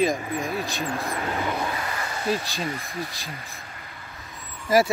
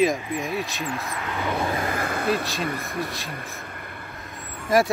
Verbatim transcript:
Pior, pior, içiniz. İçiniz, içiniz.